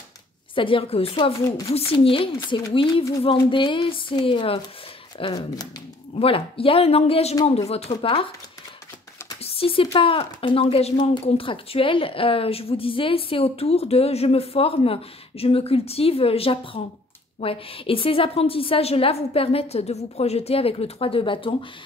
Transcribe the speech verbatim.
C'est-à-dire que soit vous, vous signez, c'est oui, vous vendez, c'est... Euh, euh, voilà, il y a un engagement de votre part. Si ce n'est pas un engagement contractuel, euh, je vous disais, c'est autour de je me forme, je me cultive, j'apprends. Ouais. Et ces apprentissages-là vous permettent de vous projeter avec le trois de bâton